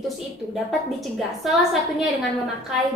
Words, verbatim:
itu dapat dicegah. Salah satunya dengan memakai